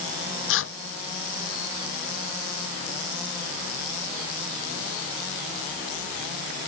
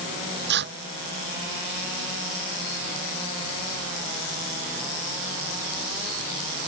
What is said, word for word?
(no speech)